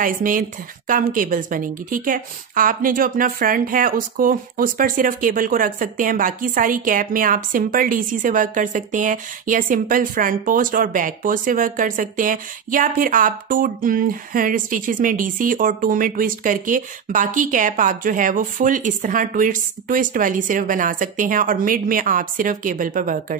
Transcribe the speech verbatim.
इसमें कम केबल्स बनेंगी, ठीक है। आपने जो अपना फ्रंट है उसको उस पर सिर्फ केबल को रख सकते हैं, बाकी सारी कैप में आप सिंपल डीसी से वर्क कर सकते हैं या सिंपल फ्रंट पोस्ट और बैक पोस्ट से वर्क कर सकते हैं, या फिर आप टू स्टिचेस में डीसी और टू में ट्विस्ट करके बाकी कैप आप जो है वो फुल इस तरह ट्विस्ट ट्विस्ट वाली सिर्फ बना सकते हैं और मिड में आप सिर्फ केबल पर वर्क कर